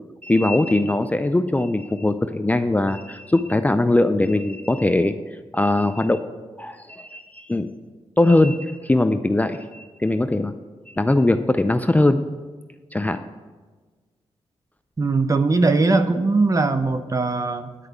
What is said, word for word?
Quý báu thì nó sẽ giúp cho mình phục hồi cơ thể nhanh và giúp tái tạo năng lượng để mình có thể ờ, hoạt động ừm, tốt hơn khi mà mình tỉnh dậy, thì mình có thể làm các công việc có thể năng suất hơn chẳng hạn. Ừ, Tường nghĩ đấy là cũng là một ờ,